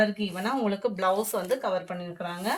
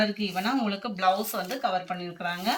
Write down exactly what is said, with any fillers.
கலருக்கு ஈவனா உங்களுக்கு பிளவுஸ் வந்து கவர் பண்ணியிருக்கிறாங்க.